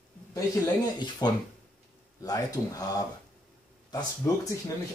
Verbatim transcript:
welche Länge ich von Leitung habe. Das wirkt sich nämlich